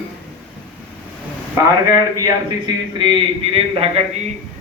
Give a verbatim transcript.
बाहरगढ़ B R C सी Shri Virendra धाकड़ जी